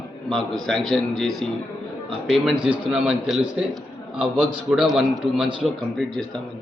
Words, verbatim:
మాకు శాంక్షన్ చేసి ఆ పేమెంట్స్ ఇస్తున్నామని తెలిస్తే ఆ వర్క్స్ కూడా వన్ టూ మంత్స్లో కంప్లీట్ చేస్తామని